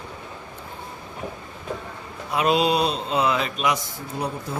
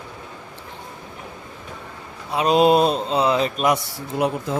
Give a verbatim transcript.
আরও ক্লাসগুলো করতে হবে।